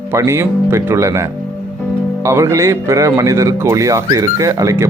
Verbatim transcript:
பணியும் பெற்றுள்ளன. அவர்களே பிற மனிதருக்கு ஒளியாக இருக்க அழைக்கப்பட்டனர்.